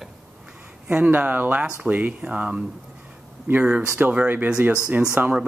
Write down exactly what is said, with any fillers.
And uh, lastly, um, you're still very busy in summer,